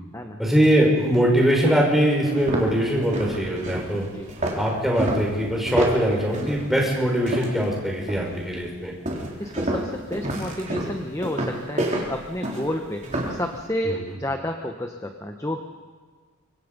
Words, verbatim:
है ना? वैसे ये मोटिवेशन आदमी इसमें मोटिवेशन बहुत अच्छा चाहिए होता है, तो आप क्या मानते हैं कि बस शॉर्ट में जानना चाहूँगा कि बेस्ट मोटिवेशन क्या हो सकता है किसी आदमी के लिए इसमें? इसमें सबसे बेस्ट मोटिवेशन ये हो सकता है कि अपने गोल पे सबसे हुँ, हुँ। ज़्यादा फ़ोकस करना, जो